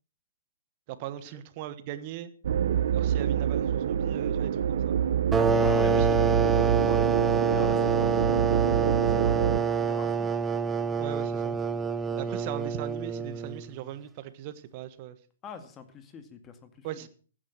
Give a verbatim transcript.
Genre par exemple si le tronc avait gagné, alors s'il y avait une avance sur zombie, euh, tu vois, des trucs comme ça. Ouais, ouais, c'est ça. Après, c'est un dessin animé, c'est des dessins animés, ça dure vingt minutes par épisode, c'est pas, tu vois. Ah, c'est simplifié, c'est hyper simplifié. Ouais,